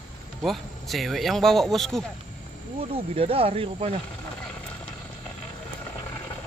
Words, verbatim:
Wah, cewek yang bawa bosku. Waduh, bidadari rupanya.